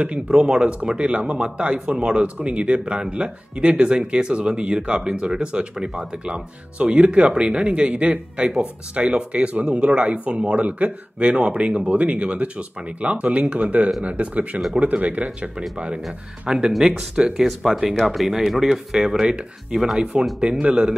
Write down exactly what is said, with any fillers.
Thirteen bro மாடல்ஸ்க்கு மட்டும் இல்லாமல் மற்ற ஐஃபோன் மாடல்ஸ்க்கும் நீங்கள் இதே பிராண்டில் இதே டிசைன் கேசஸ் வந்து இருக்கா அப்படின்னு சொல்லிட்டு சர்ச் பண்ணி பார்த்துக்கலாம். ஸோ இருக்குது அப்படின்னா நீங்கள் இதே type of style of case வந்து உங்களோட ஐஃபோன் மாடலுக்கு வேணும் அப்படிங்கும் போது நீங்கள் வந்து சூஸ் பண்ணிக்கலாம். ஸோ லிங்க் வந்து நான் டிஸ்கிரிப்ஷனில் கொடுத்து வைக்கிறேன், செக் பண்ணி பாருங்கள். அண்ட் நெக்ஸ்ட் கேஸ் பார்த்தீங்க அப்படின்னா என்னுடைய ஃபேவரேட், ஈவன் ஐஃபோன் டென்னில் இருந்து